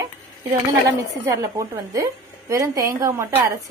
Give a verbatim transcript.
இது வந்து நல்லா மிக்ஸி ஜார்ல போட்டு வந்து வெறும் தேங்காய் மட்டும் அரைச்சி